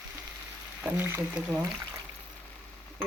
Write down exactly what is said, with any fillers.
தண்ணி சேர்த்துக்கலாம்.